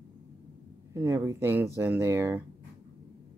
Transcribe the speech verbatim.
And everything's in there.